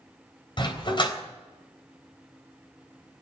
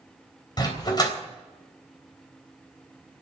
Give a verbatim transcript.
(no speech)